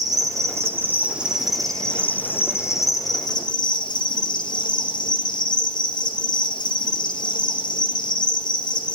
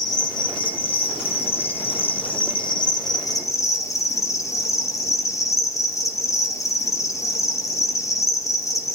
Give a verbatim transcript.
(no speech)